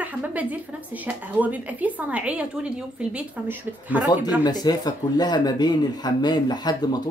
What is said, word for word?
حمام بديل في نفس الشقه، هو بيبقى فيه صناعيه طول اليوم في البيت فمش بتتحركي براحتك. نفضي المسافه كلها ما بين الحمام لحد ما